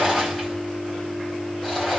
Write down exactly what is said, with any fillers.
(no speech)